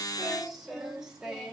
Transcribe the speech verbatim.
Christmas Day.